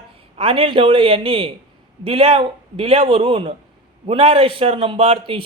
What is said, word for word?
अनिल ढवळे यांनी दिल्या दिल्यावरून गुन्हा रजिस्टर नंबर तीनशे